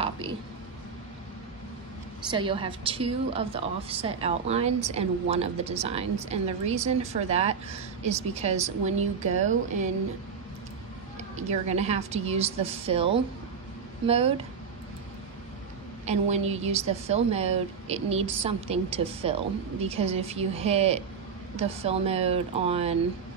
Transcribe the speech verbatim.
copy. So you'll have two of the offset outlines and one of the designs. And the reason for that is because when you go and you're gonna have to use the fill mode. And when you use the fill mode, it needs something to fill. Because if you hit the fill mode on